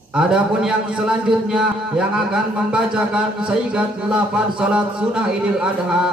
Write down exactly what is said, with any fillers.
Adapun yang selanjutnya yang akan membacakan saigat lafaz salat sunnah Idul Adha